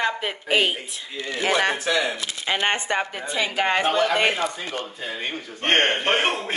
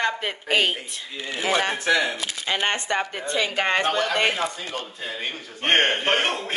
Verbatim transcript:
stopped at eight. eight. Yeah, you went to ten. And I stopped at ten, guys. Well, I, well, I they. I seen go to ten. He was just like, yeah. yeah.